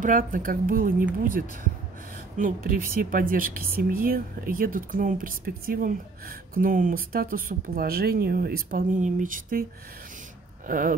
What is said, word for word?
Обратно, как было, не будет. Но при всей поддержке семьи едут к новым перспективам, к новому статусу, положению, исполнению мечты.